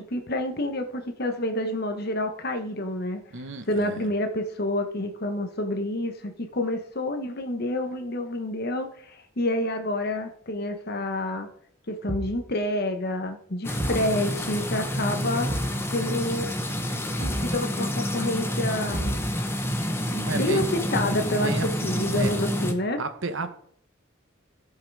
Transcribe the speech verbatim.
para entender por que, que as vendas de modo geral caíram, né? Hum, Você não é a primeira pessoa que reclama sobre isso, que começou e vendeu, vendeu, vendeu, e aí agora tem essa questão de entrega, de frete, que acaba tendo uma concorrência é bem bem, afetada pela bem, subida, digamos assim, né? A, pe- a